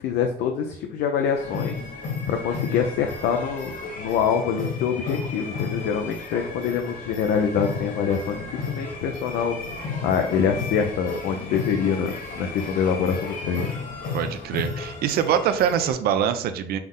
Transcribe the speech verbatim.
fizesse todos esses tipos de avaliações para conseguir acertar no, no alvo ali, no seu objetivo, entendeu? Geralmente o treino, quando ele é muito generalizado sem avaliação, dificilmente o personal ah, ele acerta onde deveria na, na questão da elaboração do treino. Pode crer. E você bota fé nessas balanças de